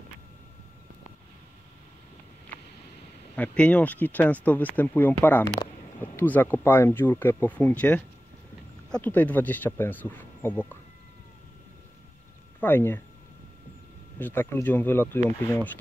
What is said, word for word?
A pieniążki często występują parami. O, tu zakopałem dziurkę po funcie, a tutaj dwadzieścia pensów obok. Fajnie, że tak ludziom wylatują pieniążki.